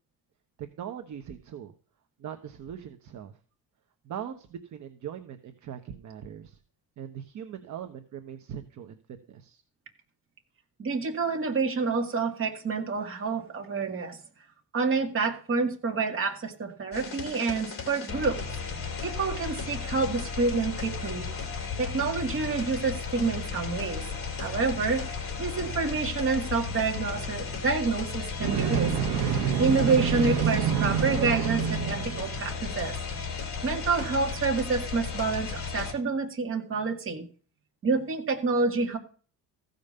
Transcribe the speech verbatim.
Technology is a tool, not the solution itself. Balance between enjoyment and tracking matters, and the human element remains central in fitness. Digital innovation also affects mental health awareness. Online platforms provide access to therapy and support groups. People can seek help discreetly and quickly. Technology reduces stigma in some ways. However, misinformation and self-diagnosis diagnosis can exist. Innovation requires proper guidance and ethical practices. Mental health services must balance accessibility and quality. Do you think technology helps